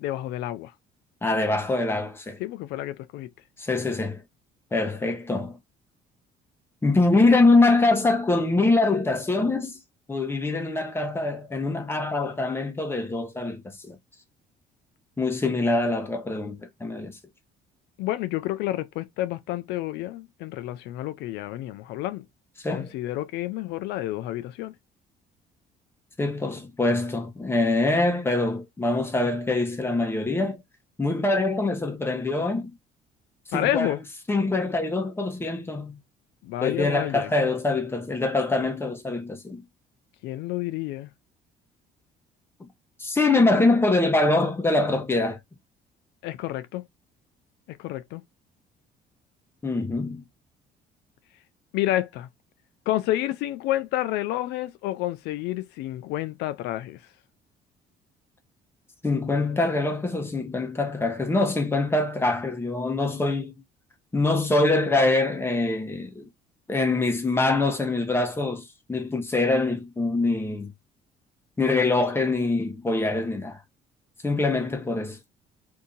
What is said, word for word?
Debajo del agua. Ah, debajo del agua, sí. Sí, porque fue la que tú escogiste. Sí, sí, sí. Perfecto. ¿Vivir en una casa con mil habitaciones o vivir en una casa, en un apartamento de dos habitaciones? Muy similar a la otra pregunta que me habías hecho. Bueno, yo creo que la respuesta es bastante obvia en relación a lo que ya veníamos hablando. Sí. Considero que es mejor la de dos habitaciones. Sí, por supuesto. Eh, pero vamos a ver qué dice la mayoría. Muy parejo, me sorprendió, ¿eh? ¿Parejo? cincuenta y dos por ciento. Vaya, de la vaya. Casa de dos habitaciones, el departamento de dos habitaciones. ¿Quién lo diría? Sí, me imagino por el valor de la propiedad. Es correcto. Es correcto. Uh-huh. Mira esta. ¿Conseguir cincuenta relojes o conseguir cincuenta trajes? ¿cincuenta relojes o cincuenta trajes? No, cincuenta trajes. Yo no soy, no soy de traer eh, en mis manos, en mis brazos, ni pulseras, ni, ni, ni relojes, ni collares, ni nada. Simplemente por eso.